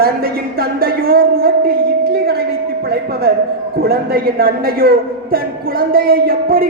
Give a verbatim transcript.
தந்தையின் தந்தையோ ரோட்டில் இட்லி கடை வைத்து பிழைப்பவர், குழந்தையின் அன்னையோ தன் குழந்தையை எப்படி